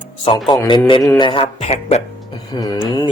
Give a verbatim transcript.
สองกล่องเน้นๆนะครับแพ็คแบบ